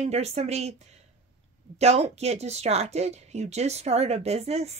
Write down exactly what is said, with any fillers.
There's somebody, don't get distracted. You just started a business.